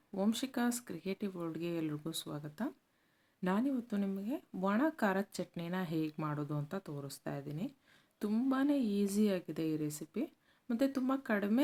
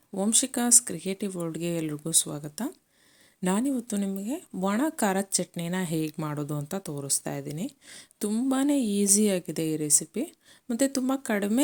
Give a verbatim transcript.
ವಂಶಿಕಾಸ್ creative ವರ್ಲ್ಡ್ಗೆ ಎಲ್ರಿಗೂ ಸ್ವಾಗತ. ನಾನಿವತ್ತು ನಿಮಗೆ ಒಣ ಖಾರದ ಚಟ್ನಿನ ಹೇಗೆ ಮಾಡೋದು ಅಂತ ತೋರಿಸ್ತಾ ಇದ್ದೀನಿ. ತುಂಬಾ ಈಸಿಯಾಗಿದೆ ಈ ರೆಸಿಪಿ ಮತ್ತು ತುಂಬ ಕಡಿಮೆ